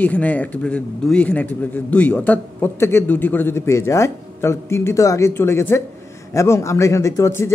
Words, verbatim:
এখানে একটি প্লেটের দুই, এখানে একটি প্লেটের দুই, অর্থাৎ প্রত্যেকের দুটি করে যদি পেয়ে যায় তাহলে তিনটি তো আগে চলে গেছে। এবং আমরা এখানে দেখতে পাচ্ছি যে